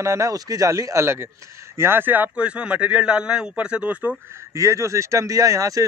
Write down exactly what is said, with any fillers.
बनाना है उसकी जाली अलग है। यहाँ से आपको इसमें मटेरियल डालना है ऊपर से दोस्तों, ये जो सिस्टम दिया यहाँ से